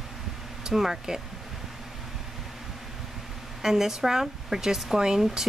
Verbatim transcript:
to mark it. And this round we're just going to